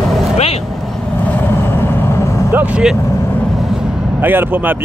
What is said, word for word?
Bam! Duck shit. I gotta put my